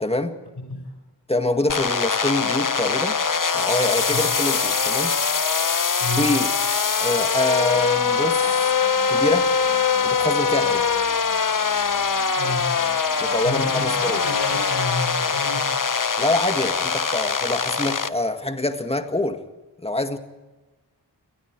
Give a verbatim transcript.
تمام. تبقى موجوده في السكول الجديد تقريبا، اه على فكره السكول الجديد. تمام. و آه، آه، بص، كبيره وبتخزن فيها حاجه، مكونه من خمس حروف. لا لا عادي، انت بت- لو حاسس انك آه، في حاجه جت في دماغك قول، لو عايز.